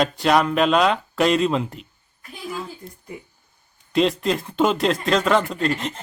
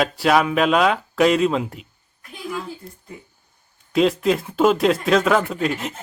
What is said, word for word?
कच्च्या आंब्याला कैरी म्हणते. तेच तेच तो तेच तेच राहत होते.